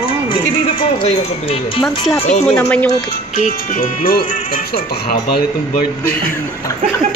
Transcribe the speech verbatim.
Dikit dito po kayo sa binili. Mags, lapit mo naman yung cake. Oblo, tapos napakahaba nitong birthday.